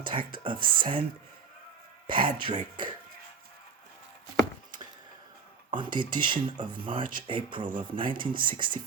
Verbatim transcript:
contact of Saint Patrick. On the edition of March April of nineteen sixty-five,